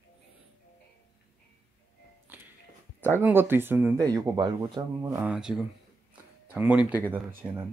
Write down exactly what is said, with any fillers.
작은 것도 있었는데 이거 말고 작은 건 아 지금 장모님 댁에다 다시 해놨네.